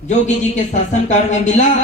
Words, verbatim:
योगी जी के शासनकाल में मिला।